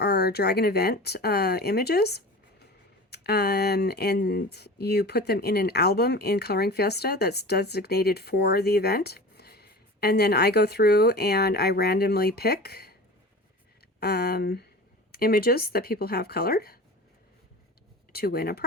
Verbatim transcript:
our Dragon Event uh, images. Um, and you put them in an album in Coloring Fiesta that's designated for the event. And then I go through and I randomly pick um, images that people have colored to win a prize.